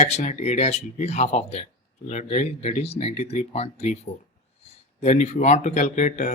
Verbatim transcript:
action at A dash will be half of that. So that, that is ninety-three point three four. Then if you want to calculate uh,